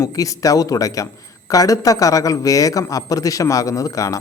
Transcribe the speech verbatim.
മുക്കി സ്റ്റൗ തുടയ്ക്കാം. കടുത്ത കറകൾ വേഗം അപ്രത്യക്ഷമാകുന്നത് കാണാം.